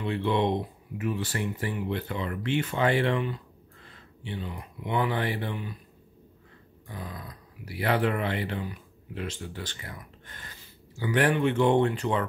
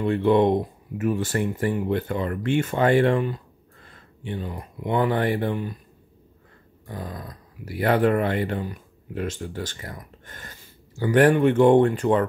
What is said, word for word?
We go do the same thing with our beef item, you know, one item, uh, the other item, there's the discount. And then we go into our